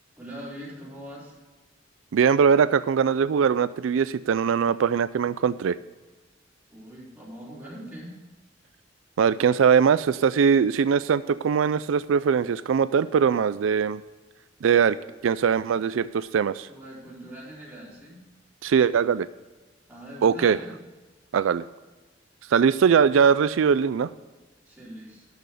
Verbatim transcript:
Hola David, ¿cómo vas? Bien, brother, acá con ganas de jugar una triviecita en una nueva página que me encontré. Uy, ¿vamos a jugar o qué? A ver quién sabe más. Esta sí, sí no es tanto como de nuestras preferencias como tal, pero más de, de ver quién sabe más de ciertos temas. Como de cultura general, ¿sí? Sí, hágale. Ah, de ¿O una, qué? hágale. ¿Está listo? Ya, ya recibió el link, ¿no? Sí, listo.